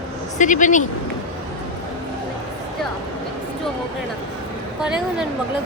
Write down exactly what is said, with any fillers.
ಸರಿ ಬನ್ನಿ next next ಹೋಗೋಣ ಕೊನೆಗೂ ನನ್ನ ಮಗಳ